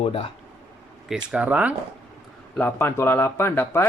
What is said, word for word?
Udah. Oke, sekarang delapan tolak delapan dapat